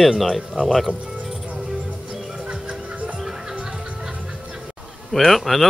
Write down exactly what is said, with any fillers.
Knife. I like them. Well, I know